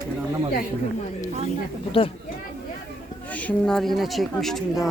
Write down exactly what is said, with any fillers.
Ben anlamadım şimdi. Bu da şunlar yine çekmiştim daha.